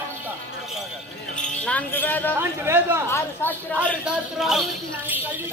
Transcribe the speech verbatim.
நான்கு வேதம் ஆறு சாஸ்திரம் ஆறு சாஸ்திரம்